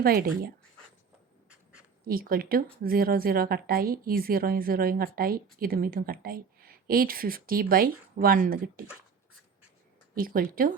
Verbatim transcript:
Divide ചെയ്യുക. Equal to zero zero കട്ടായി, ഈ സീറോയും സീറോയും കട്ടായി, ഇതും ഇതും കട്ടായി. എയ്റ്റ് ഫിഫ്റ്റി ബൈ വൺ എന്ന് കിട്ടി. Equal to